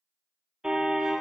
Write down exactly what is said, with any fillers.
(no speech)